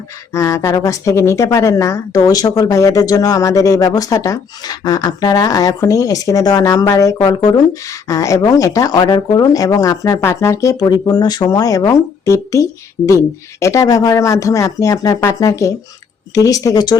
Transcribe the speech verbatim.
কারো কাছ থেকে নিতে পারেন না, তো ওই সকল ভাইয়াদের জন্য আমাদের এই ব্যবস্থাটা। আপনারা এখনই স্ক্রিনে দেওয়া নাম্বারে কল করুন এবং এটা অর্ডার করুন এবং আপনার পার্টনারকে পরিপূর্ণ সময় এবং তৃপ্তি দিন। এটা ব্যবহারের মাধ্যমে আপনি আপনার পার্টনারকে তিরিশ থেকে